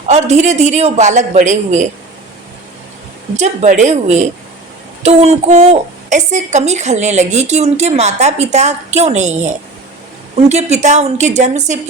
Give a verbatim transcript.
और धीरे धीरे वो बालक बड़े हुए। जब बड़े हुए तो उनको ऐसे कमी खलने लगी कि उनके माता पिता क्यों नहीं है। उनके पिता उनके जन्म से